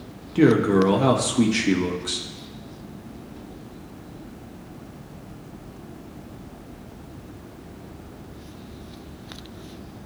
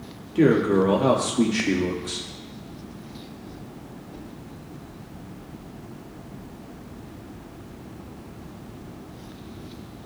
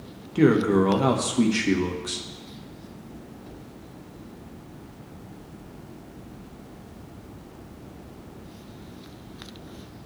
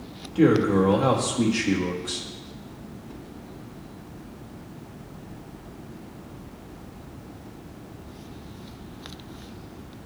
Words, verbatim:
Dear girl, how sweet she looks.